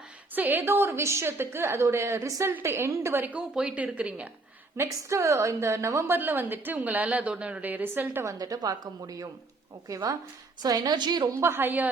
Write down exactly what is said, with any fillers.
So ஏதோ ஒரு விஷயத்துக்கு அதோட ரிசல்ட் எண்ட் வரைக்கும் போயிட்டு இருக்கிறீங்க. நெக்ஸ்ட் இந்த நவம்பர்ல வந்துட்டு உங்களால அதோட ரிசல்ட்டை வந்துட்டு பார்க்க முடியும். ஓகேவா? ஸோ எனர்ஜி ரொம்ப ஹையா